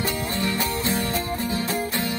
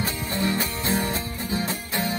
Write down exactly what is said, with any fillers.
(no speech)